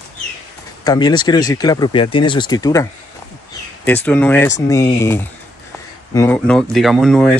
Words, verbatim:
También les quiero decir que la propiedad tiene su escritura. Esto no es ni, no, no, digamos, no es